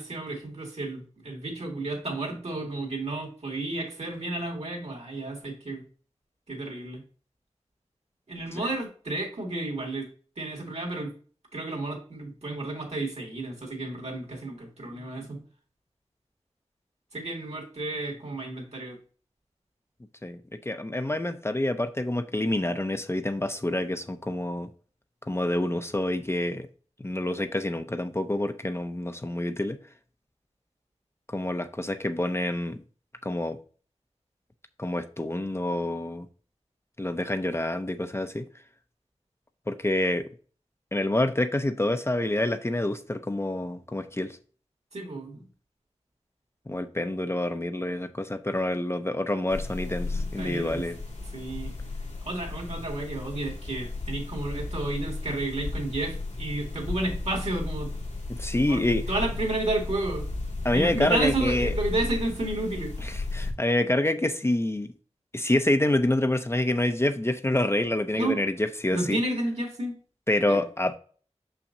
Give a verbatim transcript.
encima, por ejemplo, si el, el bicho culiado está muerto, como que no podía acceder bien a la wea, como, ah, ya sabes que qué terrible. En el sí. Modern tres, como que igual tiene ese problema, pero creo que los monos pueden guardar como hasta dieciséis ítems, así que en verdad casi nunca hay problema de eso. Sé que en el Modern tres es como más inventario. Sí, es que es más inventario y aparte como que eliminaron esos ítems basura que son como, como de un uso y que no lo usé casi nunca tampoco porque no, no son muy útiles. Como las cosas que ponen como, como stun o los dejan llorando y cosas así. Porque en el Modern tres casi todas esas habilidades las tiene Duster como, como skills. Sí, pues. Como el péndulo, dormirlo y esas cosas, pero los de otros modders son ítems individuales. Sí. Otra, otra wea que odio es que tenéis como estos ítems que arregláis con Jeff y te ocupan espacio como sí, eh, toda la primera mitad del juego. A mí me carga eso, que... La mitad de esos ítems son inútiles. A mí me carga que si... Si ese ítem lo tiene otro personaje que no es Jeff, Jeff no lo arregla, lo tiene no, que tener Jeff sí o sí. Lo tiene que tener Jeff, sí. Pero a...